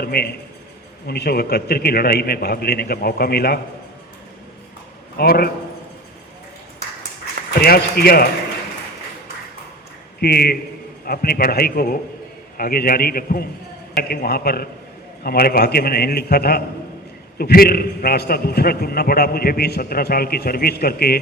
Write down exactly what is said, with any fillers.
में उन्नीस सौ इकहत्तर की लड़ाई में भाग लेने का मौका मिला और प्रयास किया कि अपनी पढ़ाई को आगे जारी रखूं, ताकि वहाँ पर हमारे भाग्य में नहीं लिखा था। तो फिर रास्ता दूसरा चुनना पड़ा मुझे भी। सत्रह साल की सर्विस करके